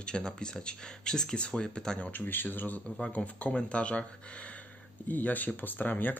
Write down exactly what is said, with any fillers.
Możecie napisać wszystkie swoje pytania, oczywiście z rozwagą w komentarzach i ja się postaram jak